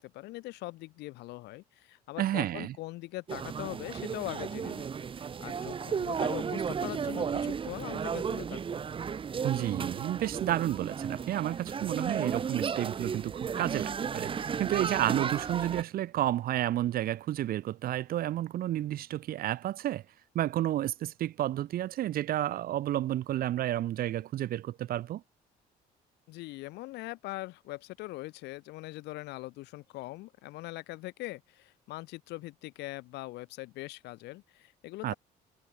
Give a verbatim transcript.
রাখতে পারেন। এতে সব দিক দিয়ে ভালো হয়। আবার কখন হ্যাঁ। কোন দিকে তাকাতে হবে সেটাও আগে জেনে নিন। আর লক্ষ্যগুলো পরিষ্কার করার জন্য কিছু ফোয়ারাও দিবেন দরকার পড়লে। জি, বেশ দারুণ বলেছেন আপনি। আমার কাছে তো মনে হয় এরকম স্টেপগুলো কিন্তু খুব কাজে লাগতে পারে। কিন্তু এই যে আলো দূষণ যদি আসলে কম হয় এমন জায়গা খুঁজে বের করতে হয়, তো এমন কোনো নির্দিষ্ট কি অ্যাপ আছে? বা কোনো স্পেসিফিক পদ্ধতি আছে যেটা অবলম্বন করলে আমরা এরম জায়গা খুঁজে বের করতে পারবো? জি, এমন অ্যাপ আর ওয়েবসাইটও রয়েছে। যেমন এই যে ধরেন আলো দূষণ কম এমন এলাকা থেকে মানচিত্র ভিত্তিক অ্যাপ বা ওয়েবসাইট বেশ কাজের। এগুলোতে